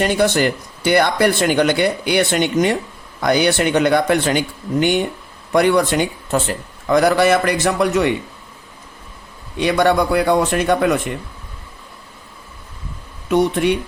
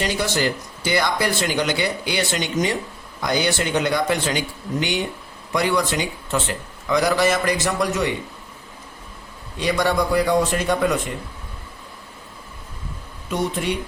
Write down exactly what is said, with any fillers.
શ્રેણિક હશે તે આપેલ શ્રેણિક એટલે કે એ શ્રેણિકની આ એ શ્રેણિક એટલે કે આપેલ શ્રેણિકની પરિવર્ત શ્રેણિક થશે. હવે ધારો કે આપણે એક્ઝામ્પલ જોઈએ, એ બરાબર કોઈ એક આવો શ્રેણિક આપેલો છે ટુ થ્રી